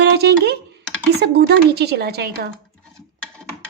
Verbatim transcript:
आ जाएंगे, ये सब गूदा नीचे चला जाएगा।